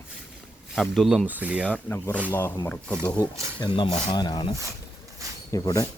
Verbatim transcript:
അബ്ദുള്ള മുസ്ലിയാർ നവ്വറല്ലാഹു മർക്കദഹു എന്ന മഹാനാണ് ഇവിടെ